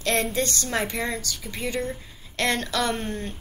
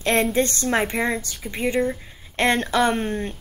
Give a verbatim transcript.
and this is my parents' computer, and um